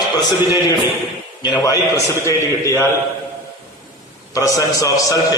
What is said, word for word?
Precipitate കിട്ടി. ഇങ്ങനെ white precipitate കിട്ടിയാൽ പ്രസൻസ് ഓഫ് സൾഫേറ്റ്